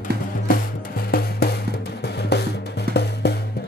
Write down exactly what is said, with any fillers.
(no speech)